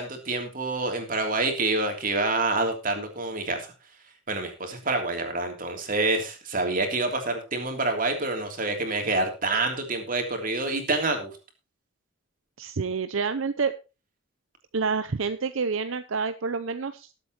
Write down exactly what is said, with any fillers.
tanto tiempo en Paraguay que iba, que iba a adoptarlo como mi casa. Bueno, mi esposa es paraguaya, ¿verdad? Entonces sabía que iba a pasar tiempo en Paraguay, pero no sabía que me iba a quedar tanto tiempo de corrido y tan a gusto. Sí, realmente la gente que viene acá, y por lo menos